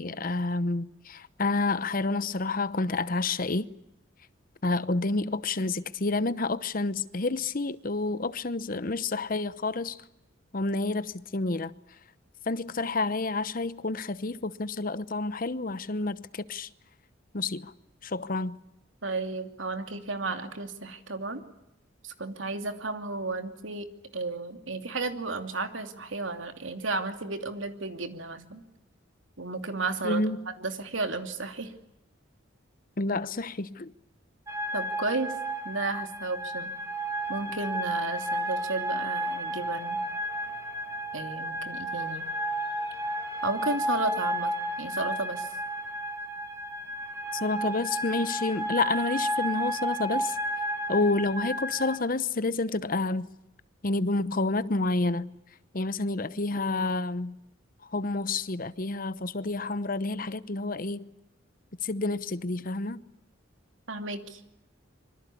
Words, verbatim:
أم، انا حيرانه الصراحه كنت اتعشى ايه. قدامي اوبشنز كتيره، منها اوبشنز هيلسي واوبشنز مش صحيه خالص ومنيله بستين نيله. فانتي اقترحي عليا عشاء يكون خفيف وفي نفس الوقت طعمه حلو عشان ما ارتكبش مصيبه. شكرا. طيب هو انا كده كده مع الاكل الصحي طبعا، بس كنت عايزه افهم هو انتي آه، يعني في حاجات ببقى مش عارفه هي صحيه ولا لا. يعني انتي لو عملتي بيض اومليت بالجبنه مثلا وممكن معاه سلطه، مم. ده صحي ولا مش صحي؟ لا صحي. طب كويس، ده حاسه اوبشن. ممكن آه، سندوتشات بقى جبن. آه، ممكن ايه تاني؟ او ممكن سلطه عامه، يعني سلطه بس. سلطة بس ماشي. لا انا ماليش في ان هو سلطة بس، ولو هاكل سلطة بس لازم تبقى يعني بمقومات معينة. يعني مثلا يبقى فيها حمص، يبقى فيها فاصوليا حمراء، اللي هي الحاجات اللي هو ايه بتسد نفسك دي، فاهمة؟ فهماكي.